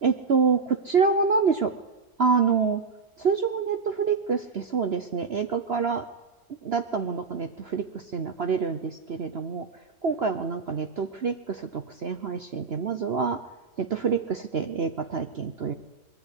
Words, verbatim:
えっと、こちらは何でしょう。あの、通常ネットフリックスってそうですね、映画からだったものがネットフリックスで流れるんですけれども、今回はなんかネットフリックス独占配信で、まずはネットフリックスで映画体験という